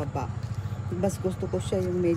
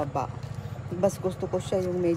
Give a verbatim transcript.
baba. Bastos ko siya yung medyo